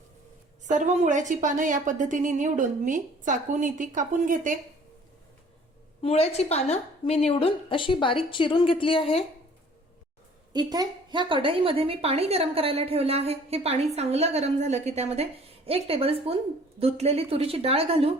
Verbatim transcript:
सर्व मुळ्याची पानं या पद्धतीने निवडून मी चाकूने ती कापून घेते। मुळ्याची पानं मी निवडून अशी बारीक चिरून घेतली आहे। इथे ह्या कढईमध्ये मी पाणी गरम करायला ठेवलं आहे। हे पाणी चांगलं गरम झालं की त्यामध्ये एक टेबलस्पून धुतलेली तुरीची डाळ घालू।